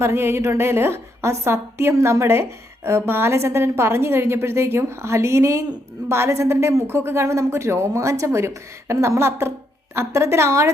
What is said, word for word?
പറഞ്ഞു കഴിഞ്ഞിട്ടുണ്ടെങ്കിൽ ആ സത്യം നമ്മുടെ ബാലചന്ദ്രൻ പറഞ്ഞു കഴിഞ്ഞപ്പോഴത്തേക്കും അലീനയും ബാലചന്ദ്രൻ്റെയും മുഖമൊക്കെ കാണുമ്പോൾ നമുക്ക് രോമാഞ്ചം വരും. കാരണം നമ്മൾ അത്ര അത്തരത്തിൽ ആഴ